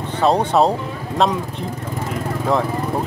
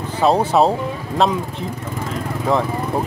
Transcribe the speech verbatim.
sáu sáu năm chín. Rồi, ok.